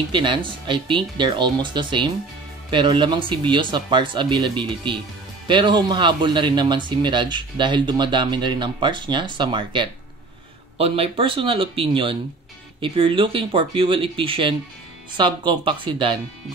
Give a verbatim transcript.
Maintenance, I think they're almost the same, pero lamang si Vios sa parts availability. Pero humahabol na rin naman si Mirage dahil dumadami na rin ang parts niya sa market. On my personal opinion, if you're looking for fuel efficient subcompact sedan,